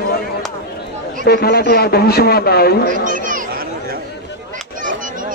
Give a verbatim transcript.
সেই খেলাটি আর বেশি সময় নাই।